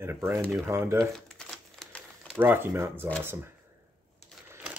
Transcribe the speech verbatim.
and a brand new Honda. Rocky Mountain's awesome.